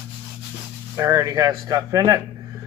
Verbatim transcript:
It already has stuff in it.